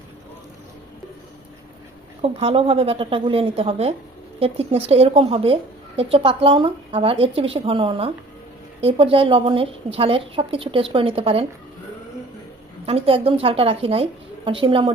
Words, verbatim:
খুব ভালোভাবে ব্যাটারটা গুলিয়ে নিতে হবে। এর থিকনেসটা এরকম হবে, এর চেয়ে পাতলাও না আবার এর চেয়ে বেশি ঘনও না। এই পর্যায়ে লবণের ঝালের সব কিছু টেস্ট করে নিতে পারেন। আমি তো একদম ঝালটা রাখি নাই, কারণ শিমলা